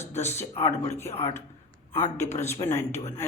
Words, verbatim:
दस से आठ बढ़ के आठ, आठ डिफरेंस पे नाइन्टी वन।